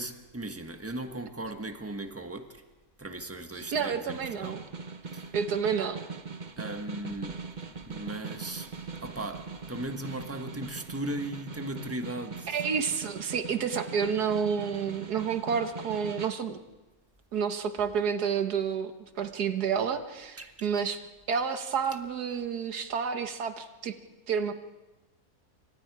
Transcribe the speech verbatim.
imagina, eu não concordo nem com um nem com o outro. Para mim são os dois yeah, eu também não. Eu também não. Um, mas, opá, pelo menos a Mortágua tem postura e tem maturidade. É isso, sim. Atenção, eu não, não concordo com... Não sou, não sou propriamente do, do partido dela, mas ela sabe estar e sabe tipo, ter uma